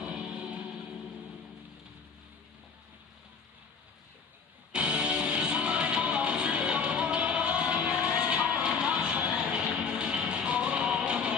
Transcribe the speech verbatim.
(no speech)